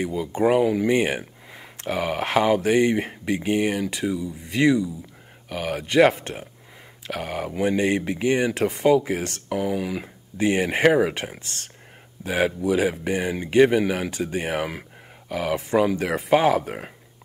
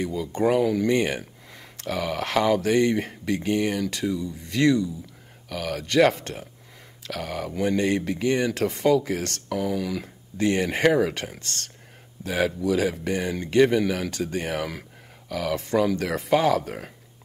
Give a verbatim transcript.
They were grown men, uh, how they began to view uh, Jephthah uh, when they began to focus on the inheritance that would have been given unto them uh, from their father.